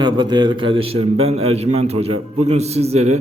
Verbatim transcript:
Merhaba değerli kardeşlerim, ben Ercüment Hoca. Bugün sizlere